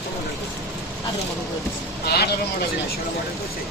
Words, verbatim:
আঠারো মডেল করে দিচ্ছি। আঠারো মডেল ষোলো মডেল করছে।